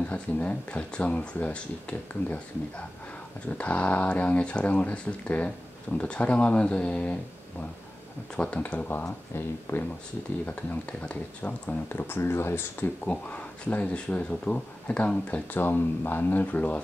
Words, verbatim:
사진에 별점을 부여할 수 있게끔 되었습니다. 아주 다량의 촬영을 했을 때 좀 더 촬영하면서의 뭐 좋았던 결과 에이 브이 뭐 씨디 같은 형태가 되겠죠. 그런 형태로 분류할 수도 있고 슬라이드 쇼에서도 해당 별점만을 불러와서